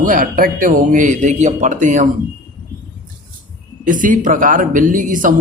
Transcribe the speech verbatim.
Attractive होंगे। देखिए पढ़ते हैं हम। इसी प्रकार बिल्ली की समूह